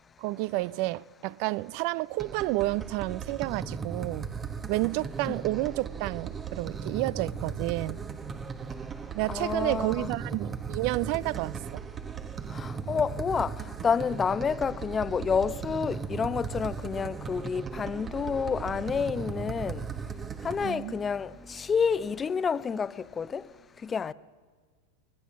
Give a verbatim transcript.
거기가 이제 약간 사람은 콩팥 모형처럼 생겨가지고 왼쪽 당, 오른쪽 당으로 이렇게 이어져 있거든. 내가 최근에 아. 거기서 한 이 년 살다가 왔어. 어, 우와. 나는 남해가 그냥 뭐 여수 이런 것처럼 그냥 그 우리 반도 안에 있는 하나의 그냥 시의 이름이라고 생각했거든? 그게 아니